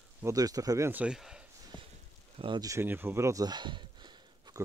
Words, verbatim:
Wody jest trochę więcej, a dzisiaj nie po brodze.